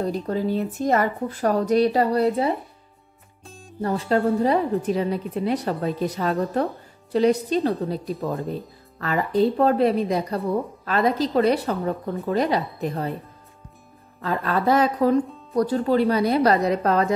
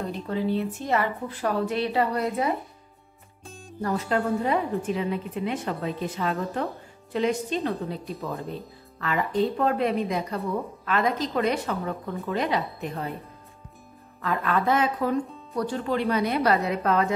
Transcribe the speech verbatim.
তৈরি করে নিয়েছি আর খুব সহজেই এটা হয়ে যায়। নমস্কার বন্ধুরা, রুচি রান্না কিচেনে সবাইকে স্বাগত। চলে এসেছি নতুন একটি পর্বে। আর এই পর্বে আমি দেখাবো আদা কি করে সংরক্ষণ করে রাখতে হয়। আর আদা এখন প্রচুর পরিমাণে বাজারে পাওয়া যায়।